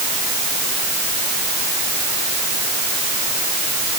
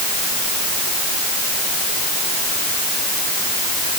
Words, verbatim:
(no speech)